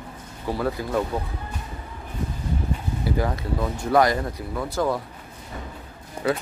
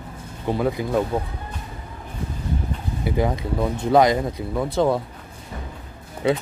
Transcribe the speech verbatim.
cũng là tiếng lẩu bọc cái thứ hai tiếng đón July hay là tiếng đón châu à